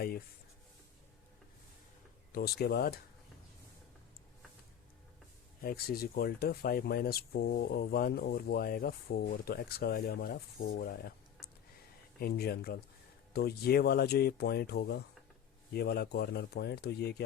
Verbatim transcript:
Five. तो उसके बाद x is equal to five minus four one और वो आएगा फोर, तो x का वैल्यू हमारा फोर आया इन जनरल। तो ये वाला जो ये पॉइंट होगा, ये वाला कॉर्नर पॉइंट, तो ये क्या